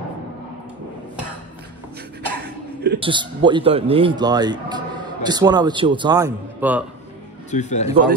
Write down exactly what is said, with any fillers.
Just what you don't need, like, just want to have a chill time, but to be fair, you got